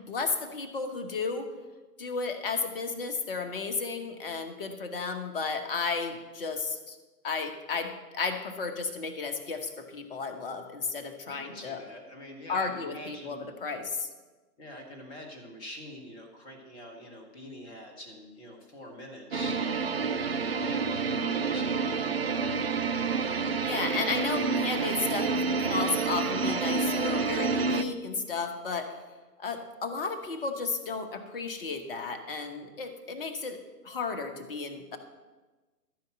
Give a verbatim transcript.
Bless the people who do do it as a business. They're amazing and good for them, but I just, I, I, I'd prefer just to make it as gifts for people I love instead of trying to I mean, yeah, I can argue with people over imagine. the price. Yeah, I can imagine a machine, you know, cranking out, you know, beanie hats in, you know, four minutes. Yeah, and I know handmade stuff can also often be nicer or very unique and stuff, but a, a lot of people just don't appreciate that, and it, it makes it harder to be in